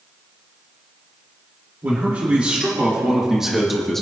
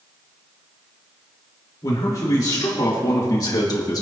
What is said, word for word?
When Hercules struck off one of these heads with his